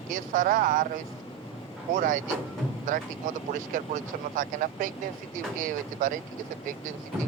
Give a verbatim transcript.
এছাড়া আর ওরাই দিন যারা ঠিক মতো পরিষ্কার পরিচ্ছন্ন থাকে না, প্রেগনেন্সিতে হইতে পারে, ঠিক আছে, প্রেগনেন্সিতে